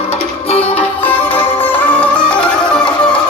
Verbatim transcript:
(no speech)